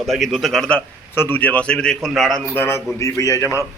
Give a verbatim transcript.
ਪਤਾ ਕਿ ਦੁੱਧ ਕੱਢਦਾ। ਸੋ ਦੂਜੇ ਪਾਸੇ ਵੀ ਦੇਖੋ ਨਾੜਾ ਨੂੜਾ ਨਾਲ ਗੁੰਦੀ ਪਈ ਆ ਜਮਾ